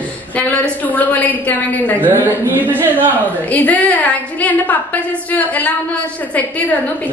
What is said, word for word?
ഞങ്ങൾ ഒരു സ്റ്റൂള് പോലെ ഇരിക്കാൻ വേണ്ടി ഉണ്ടാക്കി. ഇത് ആക്ച്വലി എന്റെ പപ്പ ജസ്റ്റ് എല്ലാം ഒന്ന് സെറ്റ് ചെയ്ത് തന്നു.